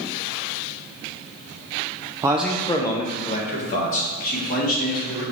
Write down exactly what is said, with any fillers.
Pausing for a moment to collect her thoughts, she plunged into the